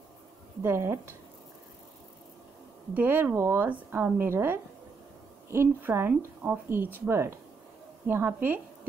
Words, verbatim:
that there was a mirror in front of each bird. यहाँ पे